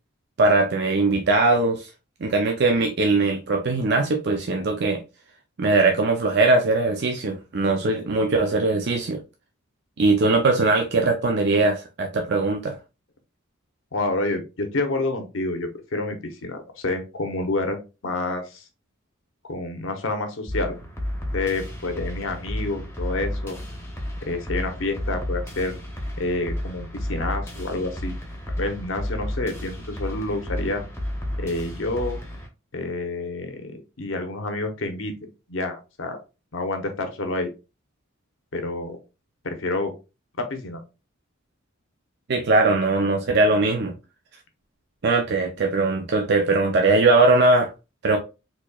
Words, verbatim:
para tener invitados. En cambio que en, mi- en el propio gimnasio, pues siento que me dará como flojera hacer ejercicio. No soy mucho de hacer ejercicio. Y tú en lo personal, ¿qué responderías a esta pregunta? Bueno, bro, yo, yo estoy de acuerdo contigo, yo prefiero mi piscina, no sé, como un lugar más, con una zona más social, de, pues, de mis amigos, todo eso, eh, si hay una fiesta, puede ser eh, como un piscinazo o algo así. Pero el gimnasio, no sé, pienso que solo lo usaría eh, yo eh, y algunos amigos que invite, ya, o sea, no aguanta estar solo ahí, pero prefiero la piscina. Sí, claro, no, no sería lo mismo. Bueno, te, te pregunto, te preguntaría yo ahora una, pero